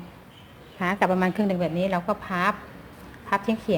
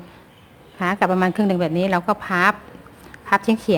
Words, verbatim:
ขากลับประมาณครึ่งหนึ่งแบบนี้เราก็พับพับเฉียง